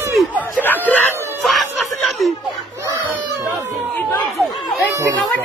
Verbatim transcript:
Sudah keren, pas Mas Sejati.